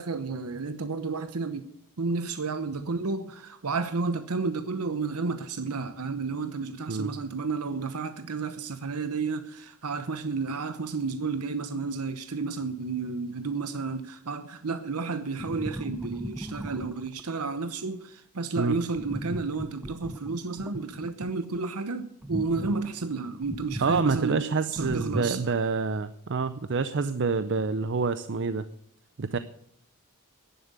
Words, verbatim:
الاخر يعني انت برضو الواحد فينا بيكون نفسه يعمل ده كله، وعارف اللي هو انت بتعمل ده كله ومن غير ما تحسب لها، فاهم اللي هو انت مش بتحسب مم. مثلا طب انا لو دفعت كذا في السفريه دي هعرف مثلا هعرف مثلا الاسبوع اللي جاي مثلا انزل اشتري مثلا هدوم مثلا. ع- لا الواحد بيحاول يا اخي بيشتغل او يشتغل على نفسه، بس لا مم. يوصل لمكان اللي هو انت بتاخد فلوس مثلا بتخليك تعمل كل حاجه ومن غير ما تحسب لها، انت مش اه، خايف ما مثلا تبقاش حاسس الفلوس ب... ب... تخلص. اه ما تبقاش حاسس ب... ب... اللي هو اسمه ايه ده،